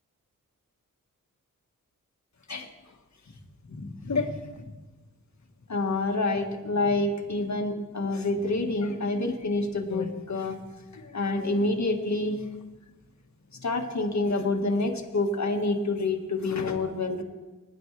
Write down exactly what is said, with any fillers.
Uh, right, like even uh, with reading, I will finish the book uh, and immediately start thinking about the next book I need to read to be more well